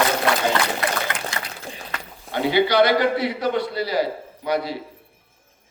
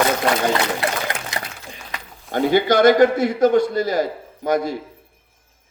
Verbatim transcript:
आणि हे कार्यकर्ते इथं बसलेले आहेत माझे,